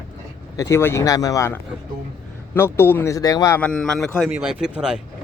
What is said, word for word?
ไอ้ที่ว่ายิงได้เมื่อวานอะนกตูมนกตูมนี่แสดงว่ามันมันไม่ค่อยมีไวพริบเท่าไหร่